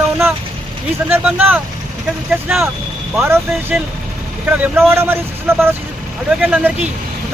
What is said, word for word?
ఉన్నా ఈ సందర్భంగా ఇక్కడ వచ్చేసిన బార్ అసోసియేషన్ ఇక్కడ వేములవాడ మరియు సిరిసిల్ల బార్ అసోసియేషన్ అడ్వకేట్లందరికీ